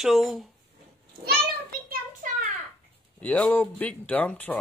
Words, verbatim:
Yellow big dump truck. Yellow big dump truck.